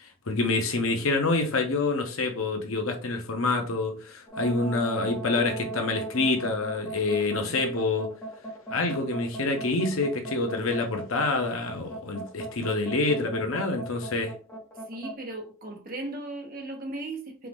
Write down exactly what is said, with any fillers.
Porque me, si me dijeran, oye, falló, no sé, pues, te equivocaste en el formato, hay una, hay palabras que están mal escritas, eh, no sé, pues, algo que me dijera que hice, ¿cachai? O tal vez la portada, o el estilo de letra, pero nada, entonces, Sí, pero comprendo eh, lo que me dices,